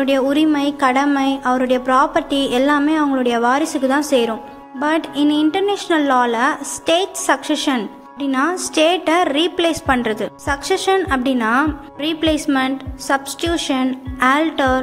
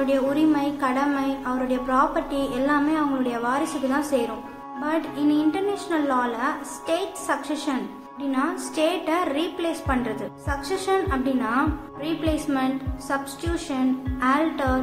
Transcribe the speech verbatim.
அவருடைய உரிமை, கடமை, அவருடைய ப்ராப்பர்ட்டி எல்லாமே அவங்களுடைய வாரிசுக்கு தான் சேரும். But in international லாவில் state succession அப்படின்னா ஸ்டேட்டை ரீப்ளேஸ் பண்ணுறது. சக்சஷன் அப்படின்னா ரீப்ளேஸ்மெண்ட், சப்ஸ்டியூஷன், ஆல்டர்,